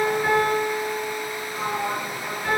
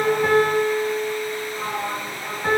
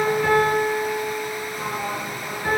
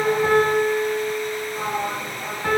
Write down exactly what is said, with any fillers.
(no speech)